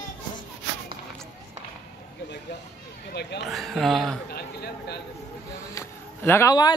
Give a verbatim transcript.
हाँ लगा हुआ है।